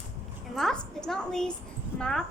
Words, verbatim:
And last but not least, map